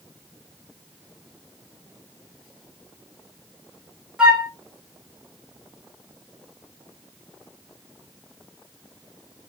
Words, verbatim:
(no speech)